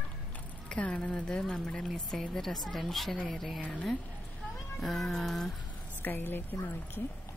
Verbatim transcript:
കാണുന്നത് നമ്മുടെ മിസൈദ് റെസിഡൻഷ്യൽ ഏരിയയാണ്. സ്കൈയിലേക്ക് നോക്കി